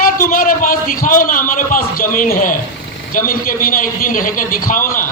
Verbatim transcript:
तुम्हारे पास दिखाओ ना, हमारे पास जमीन है, जमीन के बिना एक दिन रह के दिखाओ ना।